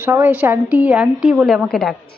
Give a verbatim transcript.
সবাই এসে aunty aunty বলে আমাকে ডাকছে।